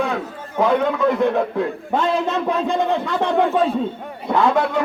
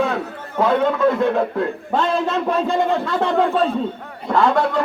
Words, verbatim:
কয়জন কইছে যাচ্ছে ভাই? একজন কইছে, সাত আটজন কইছি। সাত আটজন